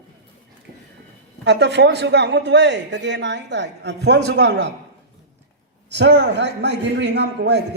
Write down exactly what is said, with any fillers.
आता फोन सुगांग उतवे कगे नाई ताई फोन सुगांग रब सर हाय माई दिन रिंगम को